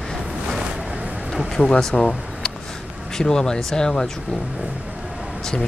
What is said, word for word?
도쿄 가서 피로가 많이 쌓여가지고 뭐 재밌게